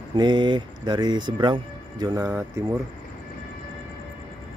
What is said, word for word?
Ini dari seberang zona timur.